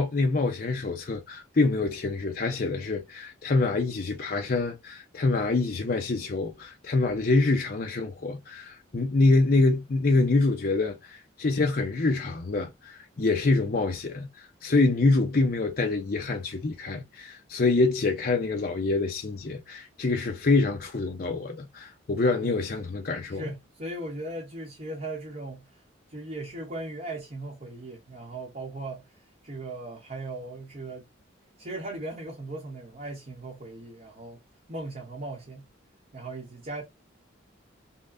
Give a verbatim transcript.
那个冒险手册并没有停止，他写的是他们俩一起去爬山，他们俩一起去卖气球，他们俩这些日常的生活。嗯那个那个那个女主觉得这些很日常的也是一种冒险，所以女主并没有带着遗憾去离开，所以也解开了那个老爷爷的心结，这个是非常触动到我的。我不知道你有相同的感受吗？是，所以我觉得就是其实他的这种，就是也是关于爱情和回忆，然后包括这个还有这个，其实它里边有很多层内容，爱情和回忆，然后梦想和冒险，然后以及家